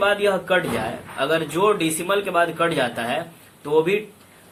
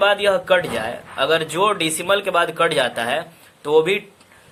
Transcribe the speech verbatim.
बाद यह कट जाए, अगर जो डेसिमल के बाद कट जाता है तो वो भी